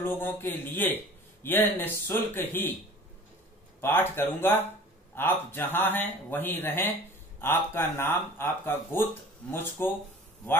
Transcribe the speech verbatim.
लोगों के लिए यह निःशुल्क ही पाठ करूंगा। आप जहां हैं वहीं रहें। आपका नाम, आपका गोत्र मुझको